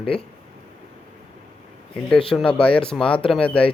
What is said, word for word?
interest ఉన్న buyers మాత్రమే దయచేసి